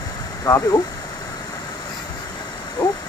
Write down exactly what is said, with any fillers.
Grabe, oh. Oh.